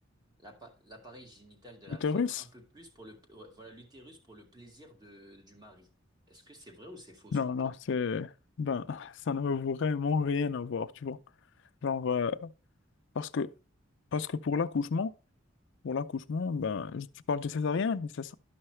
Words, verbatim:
l'appa- l'appareil génital de la femme un L'utérus? peu plus pour le, ouais, voilà, l'utérus pour le plaisir de, du mari. Est-ce que c'est vrai ou c'est faux Non, selon non, toi? c'est... Ben, ça n'a vraiment rien à voir, tu vois. Genre, euh, parce que, parce que pour l'accouchement, pour l'accouchement, ben, je- tu parles de césarienne, c'est ça?